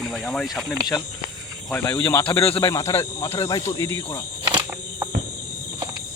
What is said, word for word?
ভাই আমার এই সামনে বিশাল ভয় ভাই, ওই যে মাথা বেরোচ্ছে ভাই, মাথাটা মাথাটা ভাই তোর এইদিকে করা।